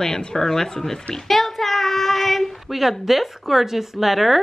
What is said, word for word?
plans for our lesson this week. Mail time! We got this gorgeous letter